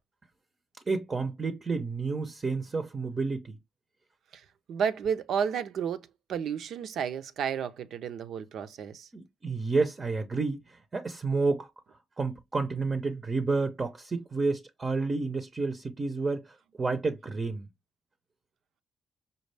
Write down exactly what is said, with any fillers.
A completely new sense of mobility. But with all that growth, pollution sky- skyrocketed in the whole process. Yes, I agree. Uh, Smoke, com- contaminated river, toxic waste, early industrial cities were quite a grim.